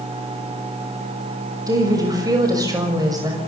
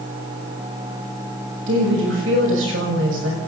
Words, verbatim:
David, you feel it as strongly as that.